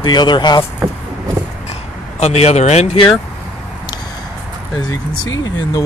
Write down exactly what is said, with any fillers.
the other half on the other end here, as you can see in the